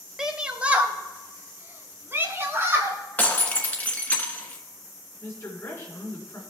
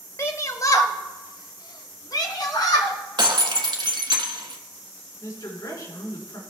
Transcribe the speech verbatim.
Leave me alone! Leave me alone! Mister Gresham, the